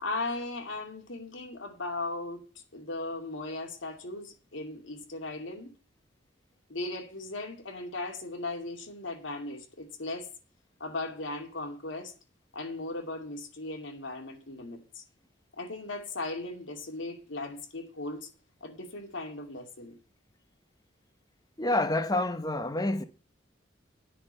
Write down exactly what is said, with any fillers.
I am thinking about the Moya statues in Easter Island. They represent an entire civilization that vanished. It's less about grand conquest and more about mystery and environmental limits. I think that silent, desolate landscape holds a different kind of lesson. Yeah, that sounds uh, amazing.